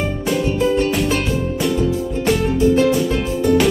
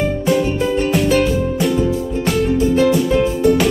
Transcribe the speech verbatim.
(no speech)